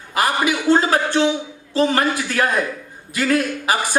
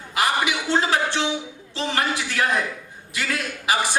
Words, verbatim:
आपने उन बच्चों को मंच दिया है जिन्हें अक्सर